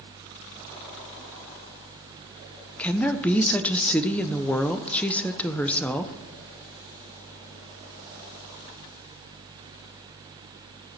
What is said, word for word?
Can there be such a city in the world? She said to herself.